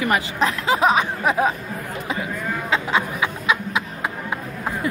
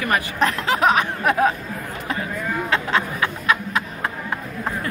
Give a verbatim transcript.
Too much.